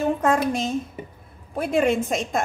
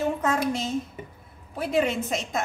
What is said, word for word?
Yung karne, pwede rin sa itaas